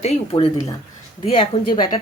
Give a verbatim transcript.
উপরে দিলাম, দিয়ে এখন যে ব্যাটার